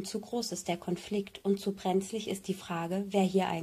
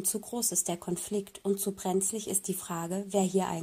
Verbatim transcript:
Zu groß ist der Konflikt und zu brenzlig ist die Frage, wer hier eigentlich